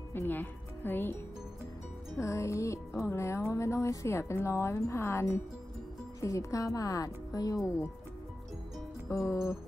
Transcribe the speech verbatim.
เป็นไงเฮ้ยเฮ้ยบอกแล้วว่าไม่ต้องไปเสียเป็นร้อยเป็นพันสี่สิบเก้าบาทก็อยู่เออ